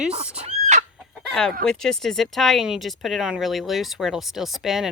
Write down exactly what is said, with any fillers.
used uh, with just a zip tie, and you just put it on really loose where it'll still spin. And